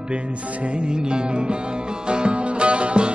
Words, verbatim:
ben senin